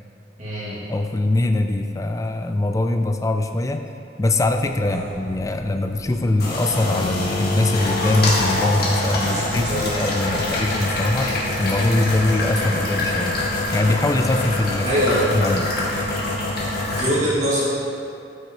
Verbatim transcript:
امم. او في المهنه دي، فالموضوع بيبقى صعب شويه. بس على فكره يعني لما بتشوف الاثر على الناس اللي قدامك من بره مثلا لما بتكبر او لما بتعيشهم الصراحه، الموضوع بيبقى ليه اثر ايجابي شويه، يعني بيحاول يخفف ال- ايوه، الموضوع. دي وجهة نظر.